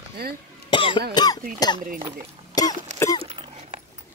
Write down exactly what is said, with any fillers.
இதெல்லாம் தூக்கிட்டு வந்துட வேண்டியது.